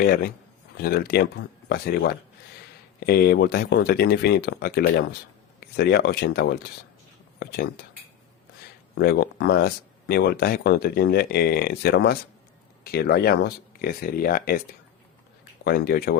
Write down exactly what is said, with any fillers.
R, en función del tiempo, va a ser igual. Eh, voltaje cuando usted tiene infinito, aquí lo hallamos, que sería ochenta voltios. ochenta. Luego más mi voltaje cuando usted tiene eh, cero más, que lo hallamos, que sería este, cuarenta y ocho voltios.